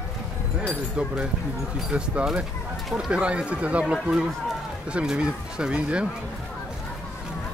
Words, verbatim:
Nie jest dobre vidíte cesta, ale od tej hranice ťa zablokujú. Ja sem idem, sem idem.